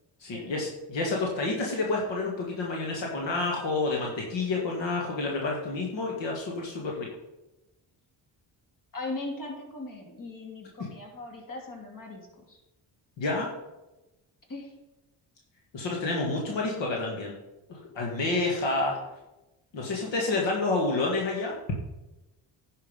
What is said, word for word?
Sí, y, es, y a esa tostadita sí le puedes poner un poquito de mayonesa con ajo o de mantequilla con ajo que la preparas tú mismo y queda súper, súper rico. A mí me encanta comer y mi comida favorita son los mariscos. ¿Ya? Nosotros tenemos mucho marisco acá también. Almeja. No sé si a ustedes se les dan los abulones allá.